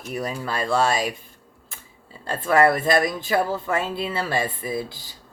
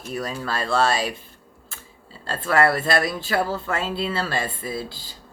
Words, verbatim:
you in my life. That's why I was having trouble finding the message.